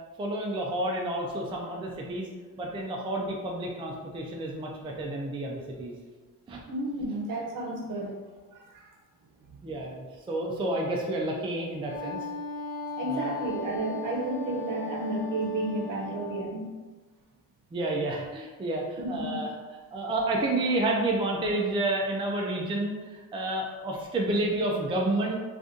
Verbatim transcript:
following Lahore and also some other cities, but in Lahore the public transportation is much better than the other cities. Mm, that sounds good. Yeah, so so I guess we are lucky in that sense. Exactly. And I don't think that I'm lucky being a Bangalorean. Yeah, yeah, yeah. Uh, uh, I think we had the advantage uh, in our region uh, of stability of government